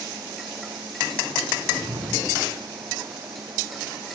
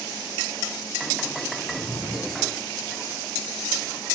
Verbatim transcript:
(no speech)